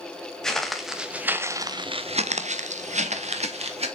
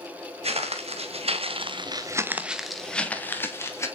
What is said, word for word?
(no speech)